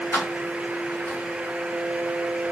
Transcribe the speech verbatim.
(no speech)